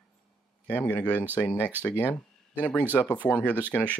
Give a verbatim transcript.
Okay, I'm going to go ahead and say next again. Then it brings up a form here that's going to show